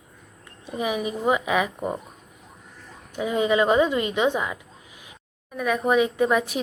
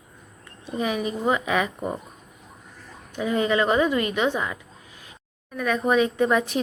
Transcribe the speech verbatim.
এখানে লিখবো একক, তাহলে হয়ে গেল কত, দুই দশ আট। এখানে দেখো দেখতে পাচ্ছি